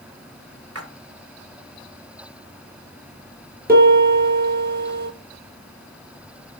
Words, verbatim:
(no speech)